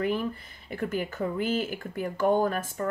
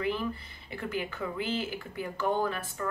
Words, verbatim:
dream, it could be a career, it could be a goal, an aspiration.